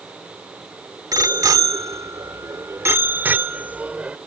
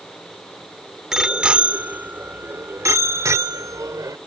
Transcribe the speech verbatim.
(no speech)